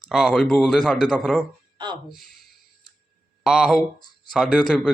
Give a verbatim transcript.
ਆਹੋ ਹੀ ਬੋਲਦੇ ਸਾਡੇ ਤਾਂ ਫਿਰ ਆਹੋ ਆਹੋ ਸਾਡੇ ਉੱਥੇ